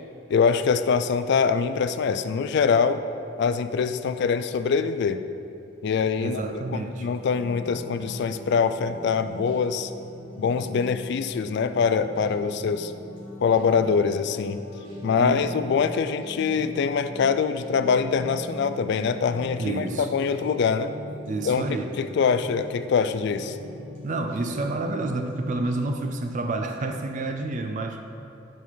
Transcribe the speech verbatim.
Eu acho que a situação tá, a minha impressão é essa. No geral, as empresas estão querendo sobreviver. E aí não não Exatamente. estão em muitas condições para ofertar boas, bons benefícios, né, para, para os seus colaboradores, assim. Mas o bom é que a gente tem um mercado de trabalho internacional também, né? Tá ruim aqui, mas tá Isso. bom em outro lugar, né? Então, Isso o que, que aí. que tu acha? O que que tu acha disso? Não, isso é maravilhoso, né? Porque pelo menos eu não fico sem trabalhar e sem ganhar dinheiro, mas